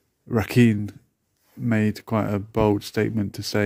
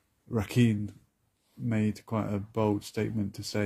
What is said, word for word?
Rakhine made quite a bold statement to say